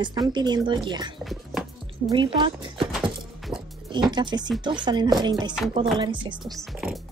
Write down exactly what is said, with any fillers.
Están pidiendo ya Reebok en cafecito, salen a treinta y cinco dólares estos.